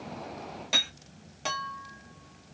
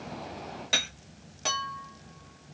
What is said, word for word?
(no speech)